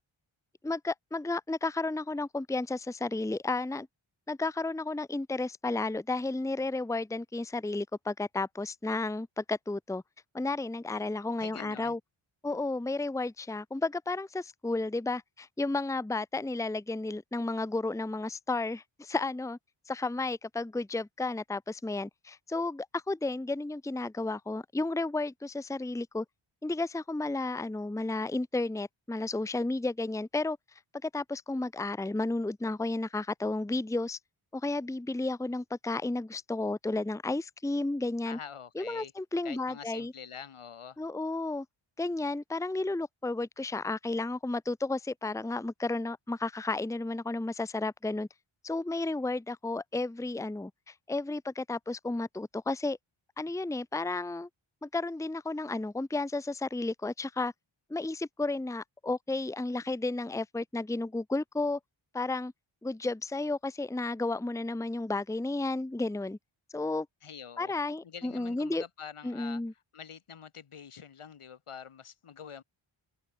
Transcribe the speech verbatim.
Magka magha nagkakaroon ako ng kumpiyansa sa sarili, ah, nag nagkakaroon ako ng interes pa lalo dahil nire-rewardan ko yung sarili ko pagkatapos ng pagkatuto. Kunwari nag-aral ako Ay ngayong araw, gano'n? oo, may reward siya. Kumbaga parang sa school 'di ba, yung mga bata nilalagyan nil ng mga guro ng mga star sa ano, sa kamay kapag good job ka natapos mo 'yan. So, ga- ako din gano'n yung ginagawa ko, yung reward ko sa sarili ko hindi kasi ako mala-ano, mala-internet, mala-social media, ganyan. Pero pagkatapos kong mag-aral, manonood na ako yan nakakatawang videos o kaya bibili ako ng pagkain na gusto ko tulad ng ice cream, ganyan. Ah, Yung mga okey. simpleng Kahit mga bagay, simple lang, oo. oo, ganyan. Parang nilu-look forward ko siya, ah, kailangan ko matuto kasi para nga magkaroon na makakakain na naman ako ng masasarap, gano'n. So, may reward ako every ano, every pagkatapos kong matuto kasi ano yun, eh, parang magkaroon din ako ng ano, kumpiyansa sa sarili ko at saka maisip ko rin na, okey ang laki din ng effort na ginugugol ko, parang good job sa'yo kasi nagawa mo na naman yung bagay na 'yan, gano'n. So, Ay, oo. para hi Ang galing naman mm, hindi kumbaga parang, ah, mm. maliit na motivation lang 'di ba, para mas magawa